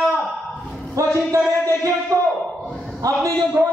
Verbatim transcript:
coaching कर रहे हैं, देखिए उसको अपनी जो